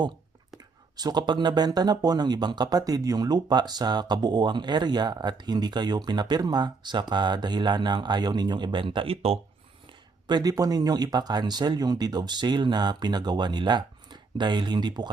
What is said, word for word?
So kapag nabenta na po ng ibang kapatid yung lupa sa kabuoang area at hindi kayo pinapirma sa kadahilan ng ayaw ninyong ibenta ito, pwede po ninyong ipa-cancel yung deed of sale na pinagawa nila dahil hindi po